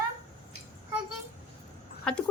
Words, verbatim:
Hadi. Hadi